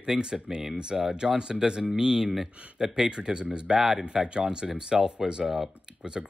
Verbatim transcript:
thinks it means. Uh, Johnson doesn't mean that patriotism is bad. In fact, Johnson himself was a was a